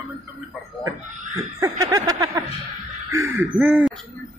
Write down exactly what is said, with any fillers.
Momentum Liverpool.